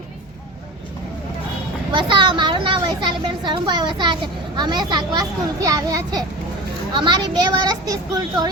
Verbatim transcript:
વસા, મારું નામ વૈશાલીબેન શરણભાઈ વસા છે. અમે સાકવા સ્કૂલથી આવ્યા છે. અમારી બે વર્ષથી સ્કૂલ